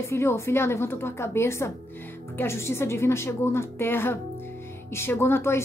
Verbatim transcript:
Filho, filha, levanta tua cabeça, porque a justiça divina chegou na terra e chegou na tua